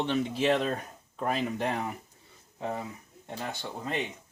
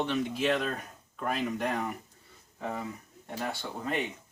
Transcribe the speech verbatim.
them together, grind them down, um, and that's what we made.